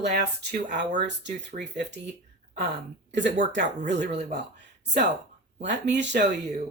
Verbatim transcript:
last two hours do three fifty um, because it worked out really, really well. So let me show you